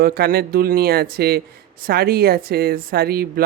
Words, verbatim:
কানের দুল নিয়ে আছে, শাড়ি আছে, শাড়ি